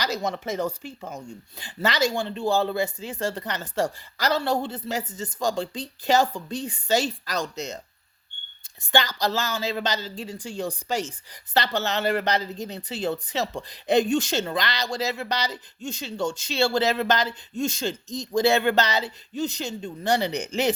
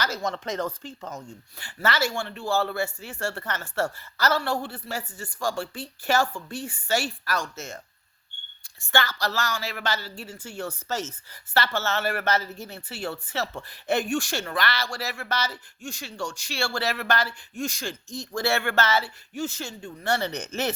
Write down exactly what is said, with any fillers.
Now they want to play those people on you. Now they want to do all the rest of this other kind of stuff. I don't know who this message is for, but be careful. Be safe out there. Stop allowing everybody to get into your space. Stop allowing everybody to get into your temple. And you shouldn't ride with everybody. You shouldn't go chill with everybody. You shouldn't eat with everybody. You shouldn't do none of that. Listen.